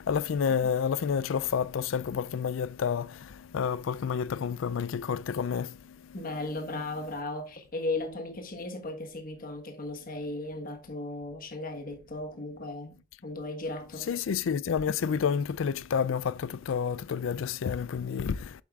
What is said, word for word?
alla fine, alla fine ce l'ho fatta, ho sempre qualche maglietta, eh, qualche maglietta comunque a maniche corte con me. Bello, bravo, bravo. E la tua amica cinese poi ti ha seguito anche quando sei andato a Shanghai, hai detto comunque quando hai girato. Sì, sì, sì, sì, mi ha seguito in tutte le città, abbiamo fatto tutto, tutto il viaggio assieme, quindi